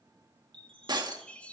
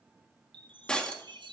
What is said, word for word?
(no speech)